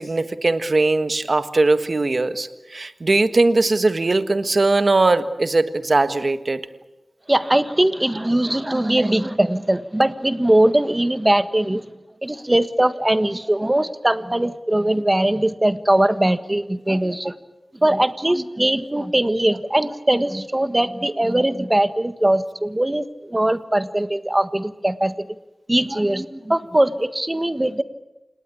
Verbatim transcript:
significant range after a few years. Do you think this is a real concern or is it exaggerated? Yeah, I think it used to be a big concern, but with modern E V batteries, it is less of an issue. Most companies provide warranties that cover battery degradation for at least eight to ten years, and studies show that the average battery lost only a small percentage of its capacity each year. Of course, extremely better